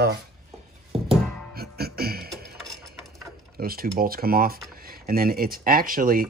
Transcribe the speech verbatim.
Those two bolts come off. And then it's actually